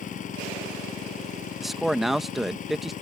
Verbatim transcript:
The score now stood fifty.